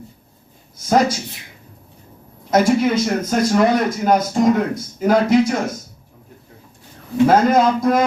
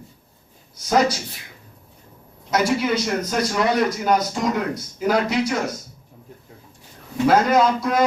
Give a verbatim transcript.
such education, such knowledge in our students, in our teachers. मैंने आपको